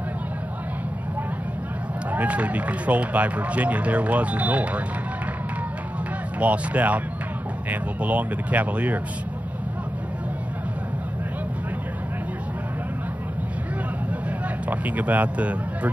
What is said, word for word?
Eventually be controlled by Virginia. There was Lenore, lost out, and will belong to the Cavaliers. Talking about the Virginia